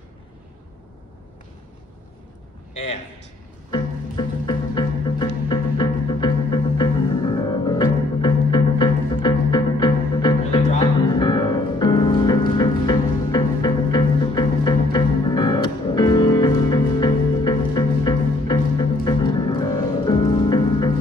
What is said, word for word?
And.